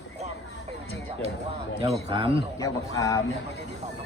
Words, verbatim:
ความเป็นจริงอย่างว่าแก้วบักขามแก้วบักขาม